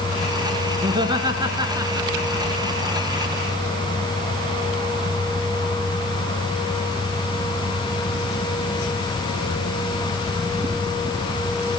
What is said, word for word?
(no speech)